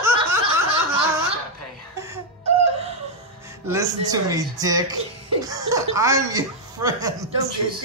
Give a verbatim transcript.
I gotta pay. Listen to me, dick. I'm your friend. Don't